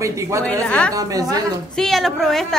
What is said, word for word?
veinticuatro horas ya estaba venciendo. Sí, ya lo probé. Está